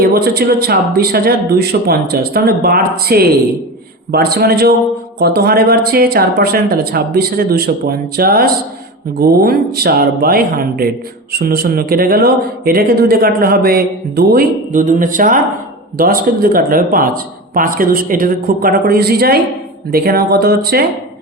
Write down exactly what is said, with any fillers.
এবছর ছিল ছাব্বিশ হাজার দুইশো পঞ্চাশ, তার মানে বাড়ছে, বাড়ছে মানে যোগ কত হারে বাড়ছে, চার পার্সেন্ট, তাহলে ছাব্বিশ হাজার দুইশো পঞ্চাশ গুণ চার বাই হান্ড্রেড, শূন্য শূন্য কেটে গেল, এটাকে দুই দিয়ে কাটলে হবে দুই, দুই দুগুণে চার, দশকে দুই দিয়ে কাটলে হবে পাঁচ, পাঁচকে দুশো, এটাকে খুব কাটাকুটি ইজি যায়, দেখে নাও কত হচ্ছে